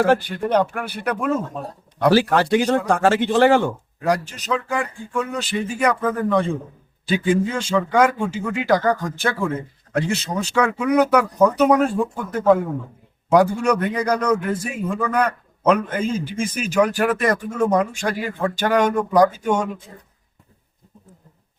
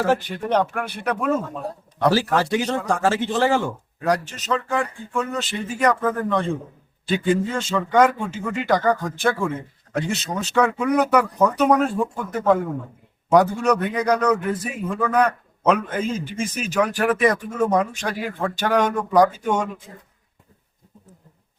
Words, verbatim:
সেটা আপনারা সেটা বলুন। আপনি কাজ থেকে টাকাটা কি চলে গেল? রাজ্য সরকার কি করলো সেই দিকে আপনাদের নজর, যে কেন্দ্রীয় সরকার কোটি কোটি টাকা খরচা করে আজকে সংস্কার করলো, তার ফল তো মানুষ ভোগ করতে পারলো না। বাঁধগুলো ভেঙে গেল, ড্রেজিং হলো না, এই ডিবিসি জল ছাড়াতে এতগুলো মানুষ আজকে ঘর ছাড়া হলো, প্লাবিত হলো।